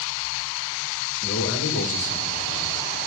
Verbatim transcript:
No animals are